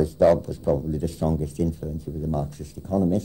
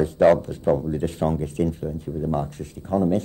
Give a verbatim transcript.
His dad was probably the strongest influence. He was a Marxist economist.